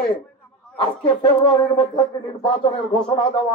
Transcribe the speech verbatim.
আজকে ফেব্রুয়ারির মধ্যে একটি নির্বাচনের ঘোষণা দেওয়া